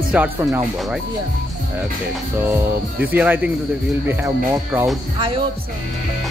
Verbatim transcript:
Start from November, right? Yeah. Okay, so this year I think we will be have more crowd. I hope so.